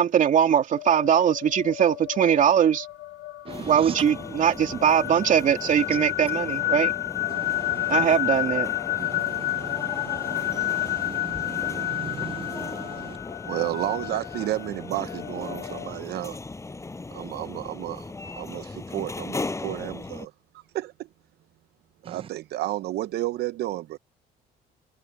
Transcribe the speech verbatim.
something at Walmart for five dollars, but you can sell it for twenty dollars. Why would you not just buy a bunch of it so you can make that money, right? I have done that. Well, as long as I see that many boxes going on somebody's house, I'm I'm a, I'm a, I'm a support. I'm gonna support Amazon. I think that, I don't know what they over there doing, but